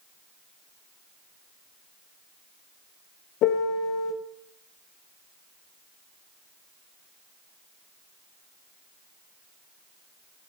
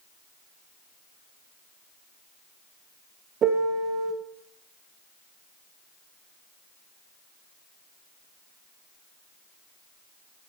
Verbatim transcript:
(no speech)